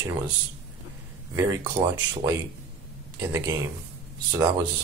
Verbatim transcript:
was very clutch late in the game. So that was